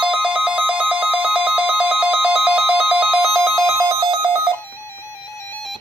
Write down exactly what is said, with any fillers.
(no speech)